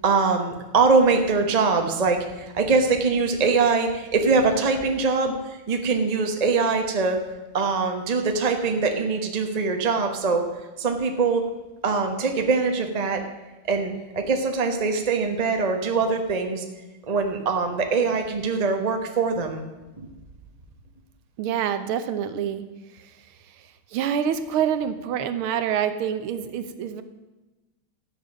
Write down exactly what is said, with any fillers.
um, automate their jobs. Like, I guess they can use A I. If you have a typing job, you can use A I to um, do the typing that you need to do for your job. So some people um, take advantage of that, and I guess sometimes they stay in bed or do other things when um, the A I can do their work for them. Yeah, definitely. Yeah, it is quite an important matter. I think is is is